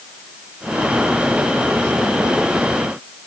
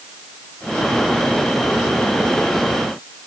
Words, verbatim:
(no speech)